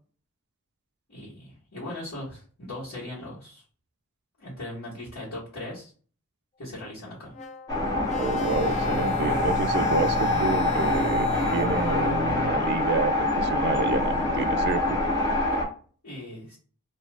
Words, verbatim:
Y, y bueno, esos dos serían los, entre una lista de top tres que se realizan acá. Entonces el básquetbol eh, tiene una liga profesional allá en Argentina, ¿cierto? Eh,